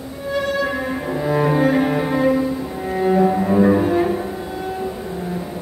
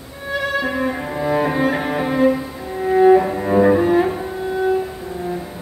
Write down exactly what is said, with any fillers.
(no speech)